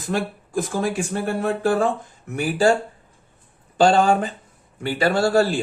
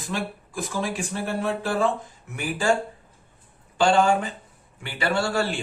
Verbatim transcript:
इसमें उसको मैं किसमें कन्वर्ट कर रहा हूं, मीटर पर आवर में, मीटर में तो कर लिया,